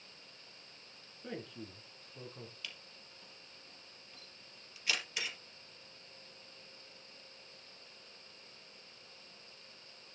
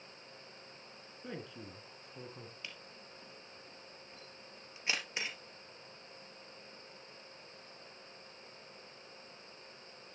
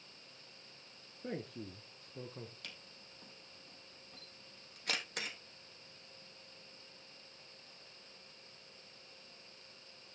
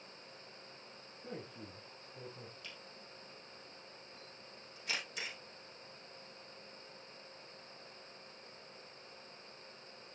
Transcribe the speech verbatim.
Thank you. Spoko.